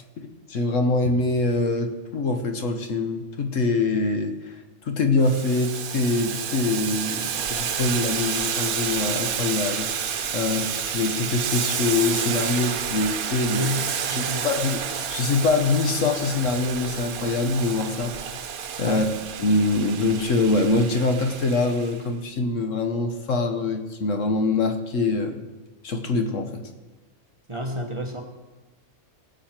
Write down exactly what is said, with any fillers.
J'ai vraiment aimé euh, tout en fait sur le film. Tout est, tout est bien fait, tout est, tout est disponible, la musique en général, incroyable. Euh, les effets spéciaux, le scénario qui est fait. de- Je sais pas, je sais pas d'où il sort ce scénario, mais c'est incroyable de voir ça. Euh, donc euh, ouais, moi je dirais Interstellar euh, comme film vraiment phare euh, qui m'a vraiment marqué euh, sur tous les points en fait. Ah, c'est intéressant.